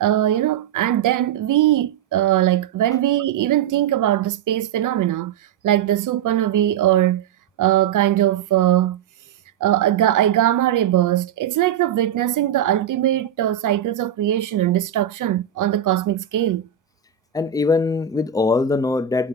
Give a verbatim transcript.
uh, you know and then we uh, like when we even think about the space phenomena like the supernovae or uh, kind of uh, uh, a, ga- a gamma ray burst, it's like the witnessing the ultimate uh, cycles of creation and destruction on the cosmic scale. And even with all the know that